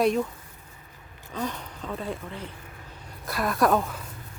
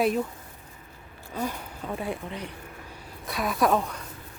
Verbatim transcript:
ได้อยู่เอาเอาได้เอาได้ขาก็เอา